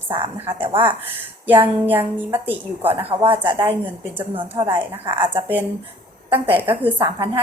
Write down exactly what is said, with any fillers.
สามนะคะแต่ว่ายังยังมีมติอยู่ก่อนนะคะว่าจะได้เงินเป็นจำนวนเท่าไหร่นะคะอาจจะเป็นตั้งแต่ก็คือ สามพันห้าร้อย